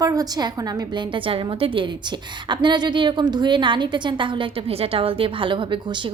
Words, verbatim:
তারপর হচ্ছে এখন আমি ব্লেন্ডার জারের মধ্যে দিয়ে দিচ্ছি। আপনারা যদি এরকম ধুয়ে না নিতে চান তাহলে একটা ভেজা টাওয়াল দিয়ে ভালোভাবে ঘষে